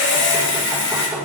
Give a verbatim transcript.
(no speech)